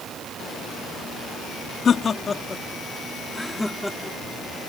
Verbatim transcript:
(no speech)